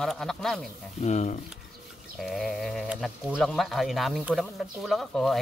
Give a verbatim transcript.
anak namin. Eh, mm. eh nagkulang ma, ay, inamin ko naman nagkulang ako.